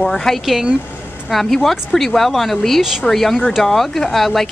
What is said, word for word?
or hiking. Um, he walks pretty well on a leash for a younger dog, uh, like